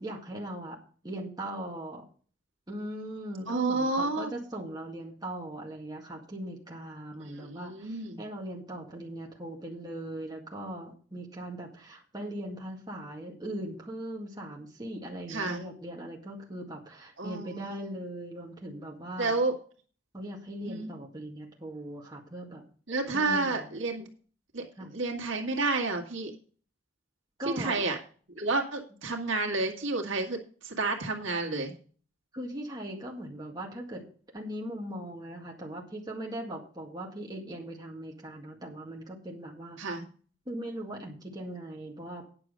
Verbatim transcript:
อยากให้เราอะเรียนต่ออืมอ๋ก็เหมือนเขาก็อจะส่งเราเรียนต่ออะไรอย่างเงี้ยครับที่อเมริกาเหมือนแบบว่าอืให้เรามเรียนต่อปริญญาโทไปเลยแล้วก็มีการแบบไปเรียนภาษาอย่างอื่นเพิ่มสามสี่อะไรอย่างเงี้ยค่ะเราอยากเรียนอะไรก็คือแบบอ๋เรียนไปได้อเลยรวมถึงแบบว่าแล้วเขาอยากให้เรียนต่ออืมปริญญาโทค่ะเพื่อแบบแล้วถ้ามีเรียนเรียนเรียค่ะนไทยไม่ได้เหรอพี่ก็ ที่ไทยอ่ะหรือว่าทำงานเลยที่อยู่ไทยคือสตาร์ททำงานเลยคือที่ไทยก็เหมือนแบบว่าถ้าเกิดอันนี้มุมมองอะนะคะแต่ว่าพี่ก็ไม่ได้บอกบอกว่าพี่เอ็นเอียงไปทางอเมริกาเนาะแต่ว่ามันก็เป็นแบบว่าค่ะคือไม่รู้ว่าแอมคิดยังไงเพราะว่า